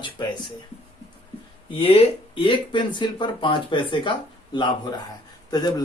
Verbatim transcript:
पैसे, ये एक पेंसिल पर पांच पैसे का लाभ हो रहा है। तो जब